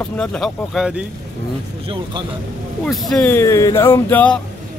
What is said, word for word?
من هذه الحقوق هذه في جو القمع. والسي العمده